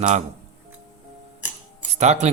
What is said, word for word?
na água. Staklen